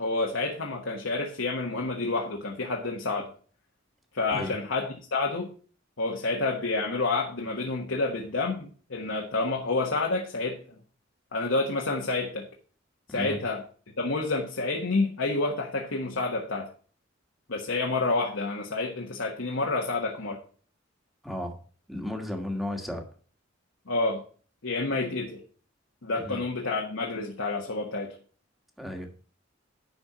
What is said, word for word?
هو ساعتها ما كانش عارف يعمل المهمة دي لوحده، كان في حد مساعده. ايوه. فعشان حد يساعده، هو ساعتها بيعملوا عقد ما بينهم كده بالدم، ان طالما هو ساعدك ساعتها، انا دلوقتي مثلا ساعدتك، امم. ساعتها انت ملزم تساعدني اي وقت تحتاج فيه المساعدة بتاعتك. بس هي مرة واحدة، انا ساعد انت ساعدتني مرة اساعدك مرة. اه، ملزم ان هو يساعد. اه، يا اما يتقتل. ده امم. القانون بتاع المجلس بتاع العصابة بتاعته. ايوه.